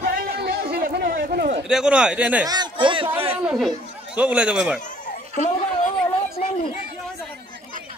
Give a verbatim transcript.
এটা একো নহয় এটা এনে সব ওলাই যাব এবাৰ